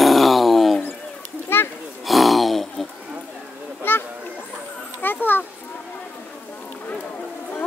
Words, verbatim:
Nè. Nè. Nè cô không?